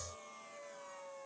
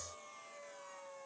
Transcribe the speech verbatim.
(no speech)